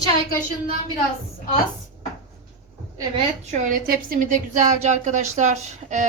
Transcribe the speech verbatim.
Çay kaşığından biraz az. Evet, şöyle tepsimi de güzelce arkadaşlar